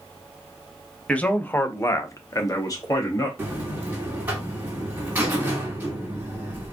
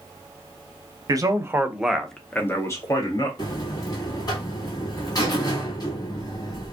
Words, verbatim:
His own heart laughed, and that was quite enough.